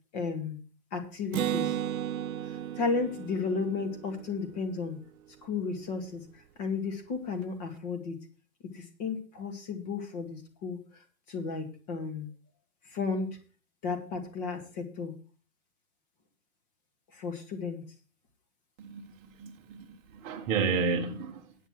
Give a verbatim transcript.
um, activities. Talent development often depends on school resources, and if the school cannot afford it, it is impossible for the school to like um, fund that particular sector for students. Yeah, yeah, yeah.